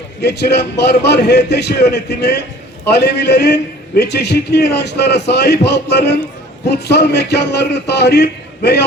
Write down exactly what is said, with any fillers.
geçiren barbar H T Ş yönetimi, Alevilerin ve çeşitli inançlara sahip halkların kutsal mekanlarını tahrip ve